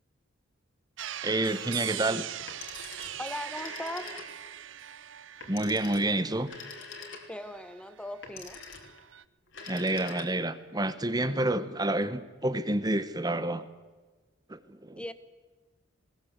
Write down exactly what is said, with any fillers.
Hey Virginia, ¿qué tal? Hola, ¿cómo estás? Muy bien, muy bien. ¿Y tú? Qué bueno, todo fino. Me alegra, me alegra. Bueno, estoy bien, pero a la vez un poquitín triste, la verdad. ¿Y eso?